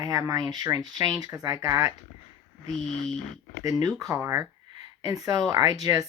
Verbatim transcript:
I had my insurance changed because I got the the new car. And so I just